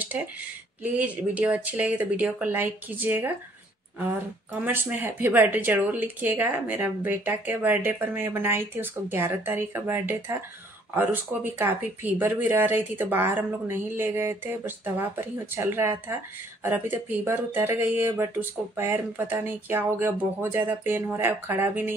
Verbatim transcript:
है। Please video अच्छी लगी तो वीडियो को लाइक कीजिएगा और कमेंट्स में हैप्पी बर्थडे ज़रूर लिखिएगा। मेरा बेटा के बर्थडे पर मैं बनाई थी, उसको ग्यारह तारीख का बर्थडे था और उसको भी काफ़ी फीवर भी रह रही थी, तो बाहर हम लोग नहीं ले गए थे, बस दवा पर ही वो चल रहा था। और अभी तो फीवर उतर गई है, बट उसको पैर में पता नहीं क्या हो गया, बहुत ज़्यादा पेन हो रहा है, खड़ा भी नहीं